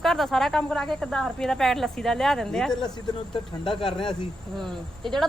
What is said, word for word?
ਘਰ ਦਾ ਸਾਰਾ ਕੰਮ ਕਰਾ ਕੇ ਇੱਕ ਦਸ ਰੁਪਏ ਦਾ ਪੈਕਟ ਲੱਸੀ ਦਾ ਲਿਆ ਦਿੰਦੇ ਆ। ਤੇ ਲੱਸੀ ਤੈਨੂੰ ਉੱਤੇ ਠੰਡਾ ਕਰ ਰਹੇ ਆ ਅਸੀਂ। ਹੂੰ ਤੇ ਜਿਹੜਾ